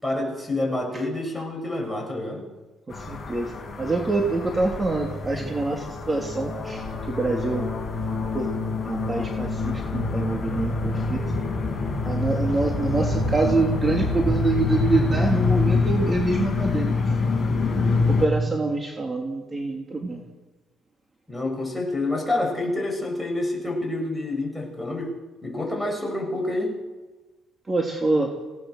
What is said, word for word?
para de se debater e deixar um te levar, tá ligado? Com certeza. Mas é o que, eu, o que eu tava falando. Acho que na nossa situação, que o Brasil é um país pacífico, não está envolvido em conflito, no, no, no nosso caso, o grande problema da vida militar no momento é mesmo acadêmico. Operacionalmente falando, não tem problema. Não, com certeza. Mas, cara, fica interessante aí nesse teu período de, de intercâmbio. Me conta mais sobre um pouco aí. Pô, se for